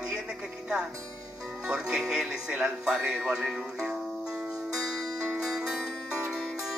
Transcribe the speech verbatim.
tiene que quitar, porque Él es el alfarero, aleluya.